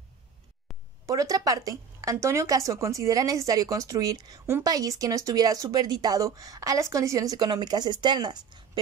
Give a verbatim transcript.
Por otra parte, Antonio Caso considera necesario construir un país que no estuviera supeditado a las condiciones económicas externas,